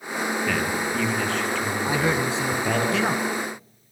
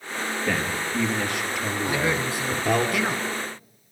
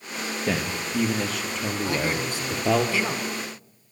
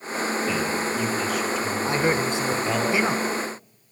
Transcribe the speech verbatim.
Yeah, even as you turn. I heard him say, well, you know.